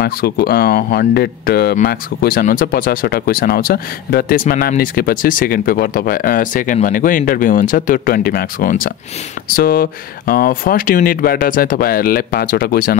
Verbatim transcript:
मार्क्सको hundred मार्क्सको question हुन्छ, पचासवटा question आउँछ र त्यसमा नाम निस्केपछि सेकेन्ड पेपर तपाईँ सेकेन्ड भनेको इन्टरभ्यू हुन्छ, त्यो ट्वेन्टी मार्क्सको हुन्छ। सो फर्स्ट युनिटबाट चाहिँ तपाईँहरूलाई पाँचवटा क्वेसन